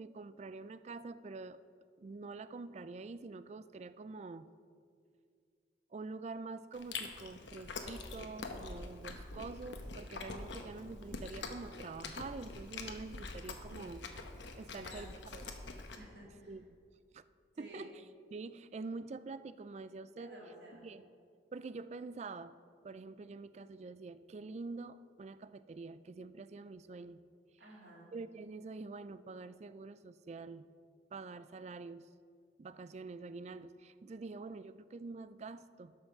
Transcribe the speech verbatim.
me compraría una casa, pero no la compraría ahí, sino que buscaría como un lugar más como tipo fresquito, como boscoso, porque realmente ya no necesitaría como trabajar, entonces no necesitaría como estar cerca. Sí. Sí, Sí, es mucha plata y como decía usted, es porque, porque yo pensaba, por ejemplo, yo en mi caso, yo decía, qué lindo una cafetería, que siempre ha sido mi sueño. Pero ya en eso dije, bueno, pagar seguro social, pagar salarios, vacaciones, aguinaldos. Entonces dije, bueno, yo creo que es más gasto.